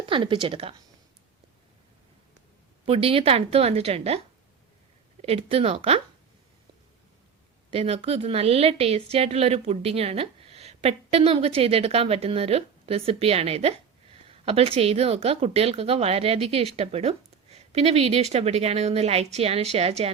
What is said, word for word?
തണുപ്പിച്ചെടുക്കാം. Pudding തണുത്ത് വന്നിട്ടുണ്ട്, എടുത്ത് നോക്കാം. ഇത് നോക്കൂ, ഇത് നല്ല ടേസ്റ്റി ആയിട്ടുള്ളൊരു പുഡിങ്ങാണ്. പെട്ടെന്ന് നമുക്ക് ചെയ്തെടുക്കാൻ പറ്റുന്നൊരു റെസിപ്പിയാണ് ഇത്. അപ്പോൾ ചെയ്ത് നോക്കുക, കുട്ടികൾക്കൊക്കെ വളരെയധികം ഇഷ്ടപ്പെടും. പിന്നെ വീഡിയോ ഇഷ്ടപ്പെടുകയാണെങ്കിൽ ഒന്ന് ലൈക്ക് ചെയ്യാനും ഷെയർ ചെയ്യാനും